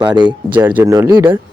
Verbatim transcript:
পারে, যার জন্য লিডার